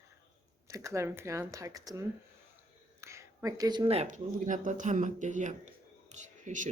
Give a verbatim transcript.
Takılarımı falan taktım. Makyajımı da yaptım. Bugün hatta ten makyajı yaptım. Şöyle